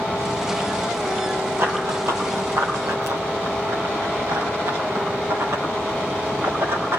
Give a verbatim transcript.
(no speech)